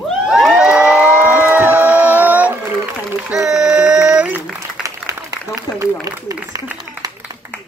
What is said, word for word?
Don't cut me off, please.